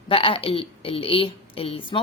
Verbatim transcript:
بقى الايه السموك